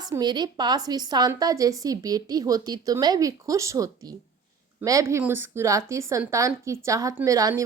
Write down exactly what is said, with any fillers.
मेरे पास भी शांता जैसी बेटी होती तो मैं भी खुश होती। मैं भी मुस्कुराती। संतान की चाहत में रानी